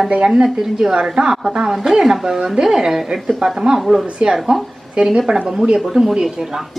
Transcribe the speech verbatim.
அந்த எண்ணெய் திரிஞ்சு வரட்டும். அப்பதான் வந்து நம்ம வந்து எடுத்து பார்த்தோமா அவ்வளோ ருசியா இருக்கும். சரிங்க, இப்போ நம்ம மூடியை போட்டு மூடி வச்சிடலாம்.